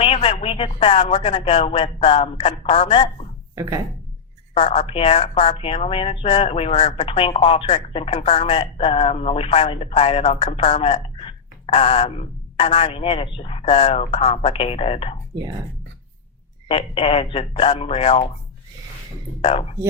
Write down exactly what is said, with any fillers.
But we just found we're going to go with um, Confirm It. Okay. For our piano, for our piano management, we were between Qualtrics and Confirm It, um, and we finally decided on Confirm It. Um, and I mean, it is just so complicated. Yeah. It, it's just unreal. So. Yeah.